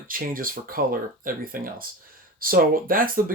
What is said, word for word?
changes for color, everything else. So that's the